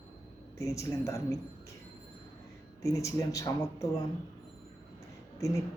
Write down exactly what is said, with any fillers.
তিনি ছিলেন ধার্মিক, তিনি ছিলেন সামর্থ্যবান, তিনি